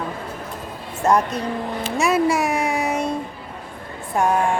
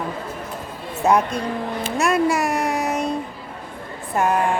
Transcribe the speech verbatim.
Sa aking nanay, sa